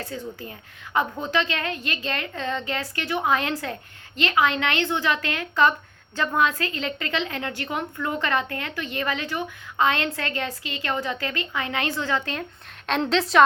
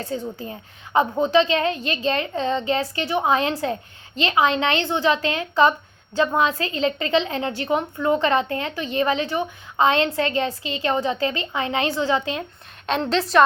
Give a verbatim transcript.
Gases होती हैं। अब होता क्या है, ये गै, गैस के जो आयंस हैं ये आयनाइज हो जाते हैं। कब? जब वहाँ से इलेक्ट्रिकल एनर्जी को हम फ्लो कराते हैं तो ये वाले जो आयंस है गैस के, ये क्या हो जाते हैं अभी, आयनाइज हो जाते हैं। And this